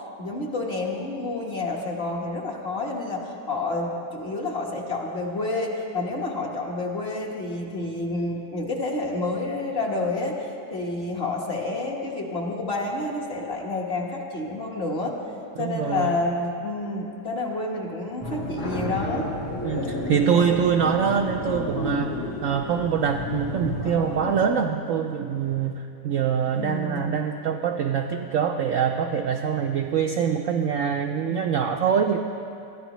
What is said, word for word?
Giống như tôi nè, em cũng mua nhà ở Sài Gòn thì rất là khó, cho nên là họ chủ yếu là họ sẽ chọn về quê. Và nếu mà họ chọn về quê thì thì những cái thế hệ mới ra đời á, thì họ sẽ cái việc mà mua bán á, nó sẽ lại ngày càng phát triển hơn nữa. Cho Đúng nên rồi. là ừm, cho nên là quê mình cũng phát triển nhiều đó. Ừ. Thì tôi tôi nói đó nên tôi cũng à, à, không có đặt một cái mục tiêu quá lớn đâu. Tôi cũng nhờ đang là đang trong quá trình là tích góp để à, có thể là sau này về quê xây một căn nhà nhỏ nhỏ thôi.